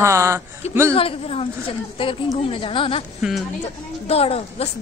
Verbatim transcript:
हाँ फिर हमसे चलते अगर कहीं घूमने जाना हो ना, दौड़ो बस।